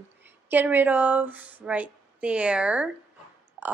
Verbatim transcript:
get rid of right there